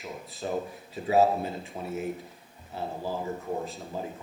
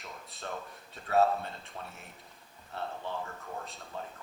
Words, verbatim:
short. So to drop them in at twenty-eight on a longer course and a muddy course